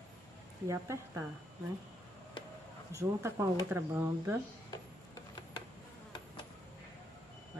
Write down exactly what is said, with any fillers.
e apertar, né? Junta com a outra banda.